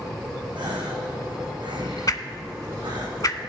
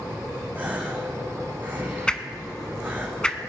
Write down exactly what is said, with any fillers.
(no speech)